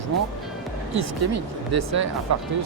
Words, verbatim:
Ischémique, décès, infarctus,